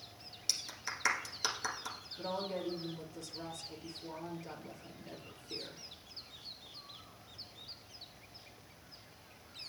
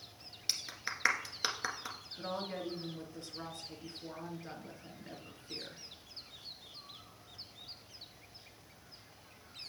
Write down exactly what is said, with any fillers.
But I'll get even with this rascal before I'm done with him, never fear.